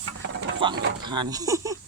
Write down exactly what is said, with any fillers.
ฝังเลยทาน